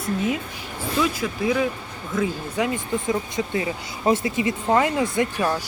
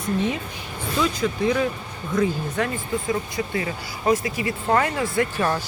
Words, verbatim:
ціні сто чотири гривні замість сто сорок чотири. А ось такі від Файно з затяжкою.